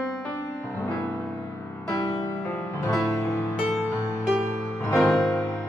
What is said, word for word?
(no speech)